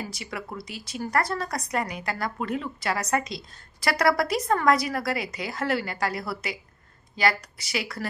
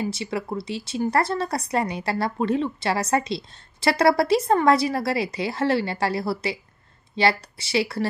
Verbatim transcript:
यांची प्रकृती चिंताजनक असल्याने त्यांना पुढील उपचारासाठी छत्रपती संभाजीनगर येथे हलविण्यात आले होते। यात शेख